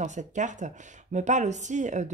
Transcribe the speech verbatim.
dans cette carte me parle aussi de